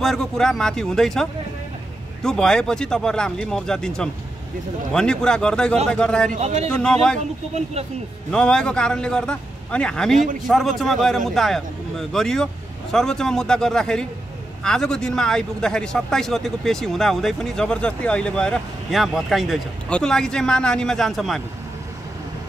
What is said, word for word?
तपाईहरुको कुरा माथि हुँदैछ त्यो भएपछि तपाईहरुलाई हामीले मुआवजा दिन्छौं भन्ने कुरा गर्दै गर्दै गर्दाखेरि त्यो नभएको नभएको कारणले गर्दा अनि हामी सर्वोच्चमा गएर मुद्दा गरियो सर्वोच्चमा मुद्दा गर्दाखेरि आजको दिनमा आइपुग्दाखेरि सत्ताइस गतेको पेशी हुँदा हुँदै पनि जबरजस्ती अहिले गएर यहाँ भत्काइँदैछ त्यसको लागि चाहिँ मानहानिमा जान्छौं हामी